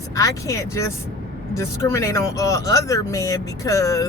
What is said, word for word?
I can't just discriminate on all other men because